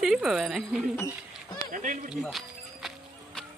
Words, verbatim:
തിരിപ്പോവാനെ